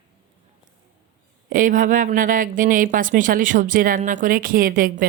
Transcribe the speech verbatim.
এইভাবে আপনারা একদিন এই পাঁচমিশালি সবজি রান্না করে খেয়ে দেখবেন।